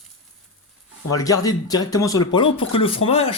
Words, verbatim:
On va le garder directement sur le poêlon pour que le fromage